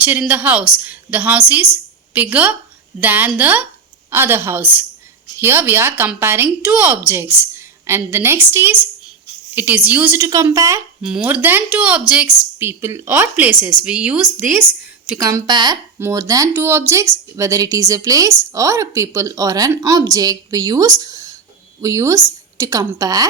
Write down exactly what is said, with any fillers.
picture in the house. The house is bigger than the other house. Here we are comparing two objects. And the next is, it is used to compare more than two objects, people or places. We use this to compare more than two objects, whether it is a place or a people or an object. We use, we use to compare